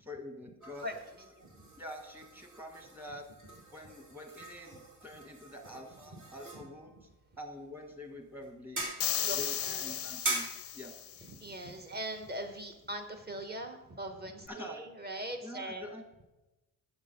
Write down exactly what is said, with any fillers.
For Eden. Yeah, she she promised that when when Eden turned into the alpha alpha wolves, and once they would probably something. Yeah. Yes, and uh, the Antophilia of Wednesday, right? Yeah, so,